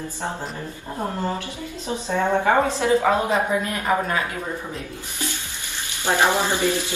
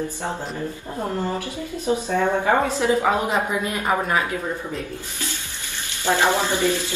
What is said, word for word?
and sell them. And I don't know, it just makes me so sad. Like I always said, if Arlo got pregnant, I would not give her her babies. Like I want her baby to